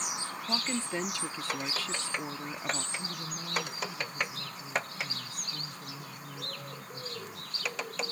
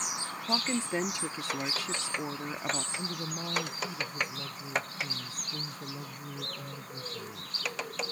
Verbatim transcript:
Hawkins then took his lordship's order about under the mind of his luxury of kings brings the luxury of anniversary.